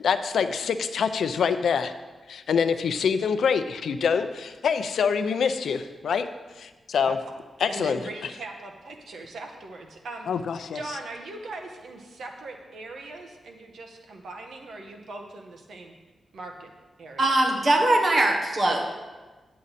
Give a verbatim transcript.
That's like six touches right there. And then if you see them, great. If you don't, hey, sorry we missed you, right? So, excellent. And then recap of pictures afterwards. Um, oh, gosh, yes. John, are you guys in separate areas and you're just combining, or are you both in the same market area? Um, Deborah and I are close.